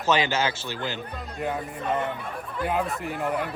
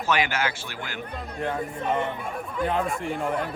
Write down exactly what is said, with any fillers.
playing to actually win. Yeah, I mean, um, you know, obviously, you know, the end